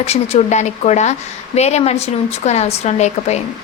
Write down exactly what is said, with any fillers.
రక్షణ చూడడానికి కూడా వేరే మనిషిని ఉంచుకొని అవసరం లేకపోయింది.